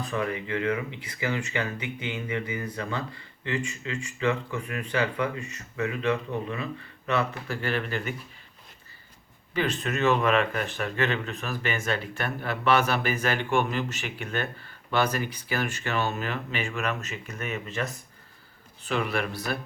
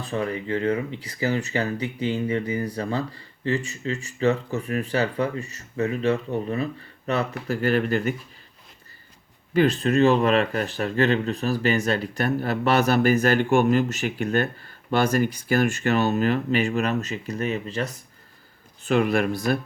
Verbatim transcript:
sonra görüyorum. İkizkenar üçgende dik diye indirdiğiniz zaman üç, üç, dört kosinüs alfa üç bölü dört olduğunu rahatlıkla görebilirdik. Bir sürü yol var arkadaşlar. Görebiliyorsanız benzerlikten. Yani bazen benzerlik olmuyor bu şekilde. Bazen ikizkenar üçgen olmuyor. Mecburen bu şekilde yapacağız sorularımızı.